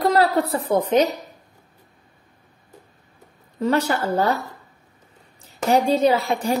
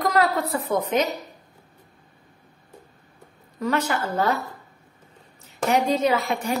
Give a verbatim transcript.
كما راكم تصفوا فيه ما شاء الله. هذه اللي راح تهني